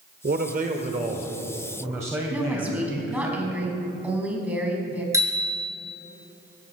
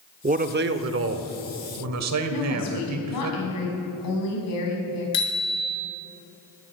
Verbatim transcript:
What availed it all, when the same No, my hand... sweetie, not angry, only very, very...